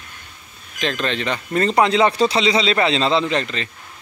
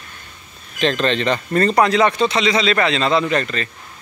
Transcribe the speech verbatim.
tractor है जिहड़ा meaning पाँच लख तो थल्ले थल्ले पै जाना तुहानूं ट्रैक्टर